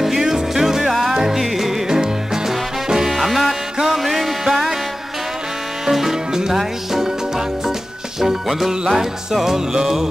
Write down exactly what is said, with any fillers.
used to the idea I'm not coming back tonight when the lights are low.